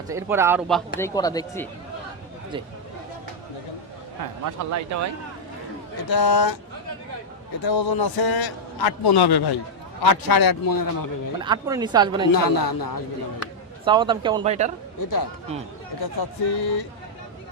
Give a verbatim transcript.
এরপরে আরো বাহ যেই করা দেখছি জি হ্যাঁ মাশাআল্লাহ এটা ভাই এটা এটা ওজন আছে আট মণ হবে ভাই আট সাড়ে আট মণ এরকম হবে ভাই মানে আট মণের নিচে আসবে না না না না আসবে না ভাই চাওয়া দাম কেমন ভাই এটার এটা হুম এটা চাচ্ছি